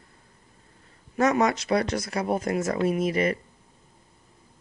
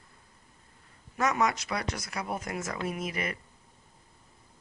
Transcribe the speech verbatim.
Not much, but just a couple of things that we needed